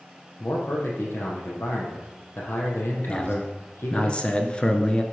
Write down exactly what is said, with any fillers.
more perfect economic environment, the higher the incomes, Never. people I said firmly